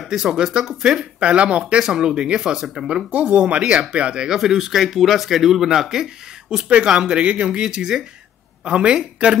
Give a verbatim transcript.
इकतीस अगस्त तक। फिर पहला मॉक टेस्ट हम लोग देंगे फर्स्ट सितंबर को, वो हमारी ऐप पे आ जाएगा। फिर उसका एक पूरा स्केड्यूल बना के उस पर काम करेंगे, क्योंकि ये चीज़ें हमें करनी